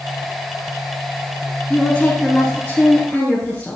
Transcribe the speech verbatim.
You will take your musket soon and your pistol.